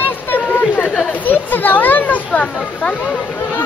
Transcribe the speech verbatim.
Sí, pero ahora nos vamos, ¿vale?